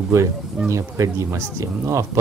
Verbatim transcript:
другой необходимости. Ну а в